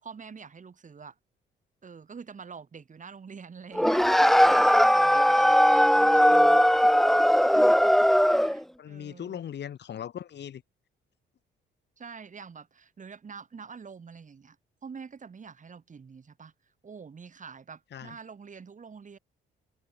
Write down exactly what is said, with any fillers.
พ่อแม่ไม่อยากให้ลูกซื้ออะ เออ ก็คือจะมาหลอกเด็กอยู่หน้าโรงเรียน อะไรอย่างเงี้ย มันมีทุกโรงเรียน ของเราก็มีดิ ใช่ อย่างแบบ หรือแบบน้ำ น้ำอัดลม อะไรอย่างเงี้ย พ่อแม่ก็จะไม่อยากให้เรากินงี้ ใช่เปล่า? โอ้ มีขายแบบใชหน้า่ โรงเรียนทุกโรงเรียน